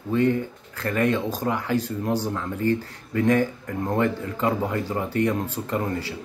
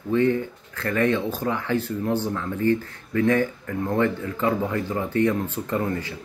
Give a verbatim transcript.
وخلايا أخرى، حيث ينظم عملية بناء المواد الكربوهيدراتية من سكر ونشا.